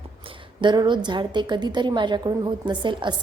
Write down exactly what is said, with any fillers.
दररोज झाडते, कधीतरी माझ्याकडून होत नसेल असं